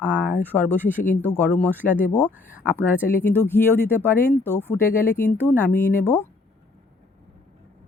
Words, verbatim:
আর সর্বশেষে কিন্তু গরম মশলা দেব। আপনারা চাইলে কিন্তু ঘিও দিতে পারেন। তো ফুটে গেলে কিন্তু নামিয়ে নেব।